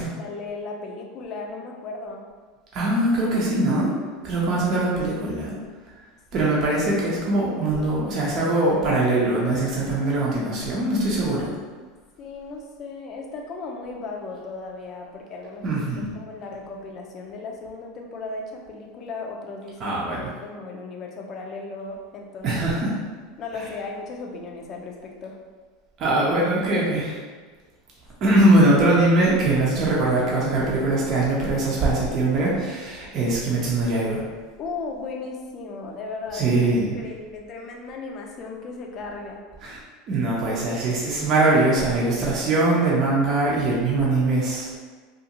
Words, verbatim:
Sale la película, no me acuerdo. Ah, creo que sí, ¿no? Creo que van a sacar la película. Pero me parece que es como un mundo, o sea, es algo paralelo, no es exactamente la continuación, no estoy seguro. Sí, no sé, está como muy vago todavía, porque a lo mejor uh-huh. es como en la recopilación de la segunda temporada hecha película, otros dicen ah, bueno. como el universo paralelo, entonces no lo sé, hay muchas opiniones al respecto. Ah, bueno, que bueno, otro anime que me has hecho recordar que va a sacar película este año, pero eso es para septiembre, es Kimetsu no Yaiba. Uh, buenísimo, de verdad. Sí. Increíble, tremenda animación que se carga. No puede ser, es, es maravillosa. La ilustración del manga y el mismo anime es